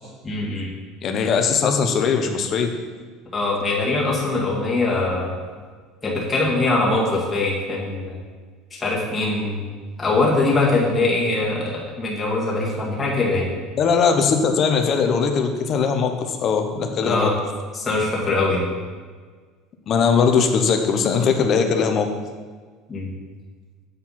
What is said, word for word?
امم. يعني هي اساسها اصلا سوريه مش مصريه. اه، هي تقريبا اصلا الاغنيه كانت بتتكلم ان هي على موقف باين، كان مش عارف مين، او وردة دي بقى كانت اللي هي ايه، آه، متجوزة بقى كان حاجة كده يعني. لا لا لا، بس انت فعلا فعلا الاغنيه كانت بتحكي فيها لها موقف، اه لا كان لها اه، موقف. بس انا مش فاكر قوي يعني. ما انا برضو مش بتذكر، بس انا فاكر ان هي كان لها موقف. مم.